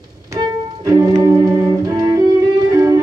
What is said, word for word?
(no speech)